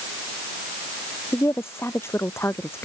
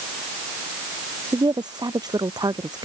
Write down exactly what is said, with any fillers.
If you have a savage little tug at its